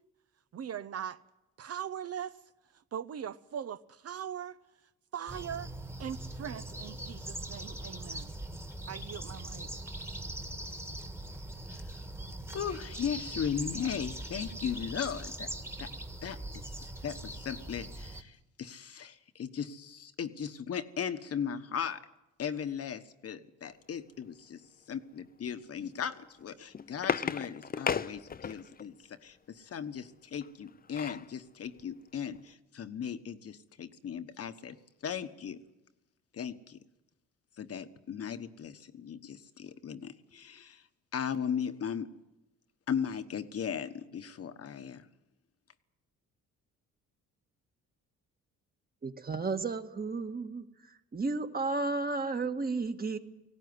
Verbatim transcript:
We are not powerless, but we are full of power, fire, and strength in Jesus' name. Amen. I yield my mic. Oh, yes, Renee. Thank you, Lord. That that that, is, that was simply, it's, it just it just went into my heart. Every last bit of that. It, it was just simply beautiful. And God's word, God's word is always beautiful. And so, but some just take you in, just take you in. For me, it just takes me in. But I said, thank you, thank you for that mighty blessing you just did, Renee. I will mute my a mic again before I. Uh... Because of who you are, we give